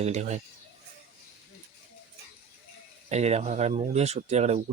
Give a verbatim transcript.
দেখো এই যে দেখো এখানে মুখ দিয়ে সত্যি এখানে